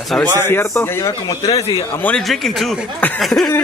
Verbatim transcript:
A ver si es cierto. Ya lleva como tres y I'm only drinking two.